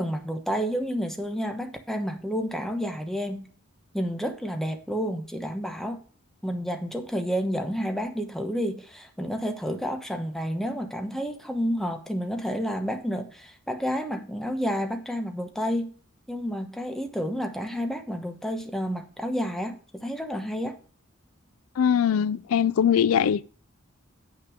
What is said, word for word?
mặc đồ Tây giống như ngày xưa nha, bác trai mặc luôn cả áo dài đi em, nhìn rất là đẹp luôn, chị đảm bảo. Mình dành chút thời gian dẫn hai bác đi thử đi, mình có thể thử cái option này, nếu mà cảm thấy không hợp thì mình có thể là bác nữ bác gái mặc áo dài, bác trai mặc đồ Tây. Nhưng mà cái ý tưởng là cả hai bác mặc đồ Tây, ờ, mặc áo dài á, chị thấy rất là hay á. Ừm, em cũng nghĩ vậy.